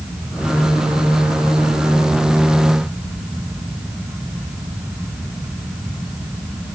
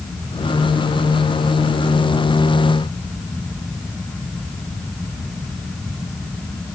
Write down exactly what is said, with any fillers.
(no speech)